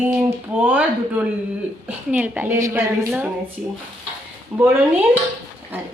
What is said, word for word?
দিন পর দুটো নেল পালিশ নিয়েছি, বড় নীল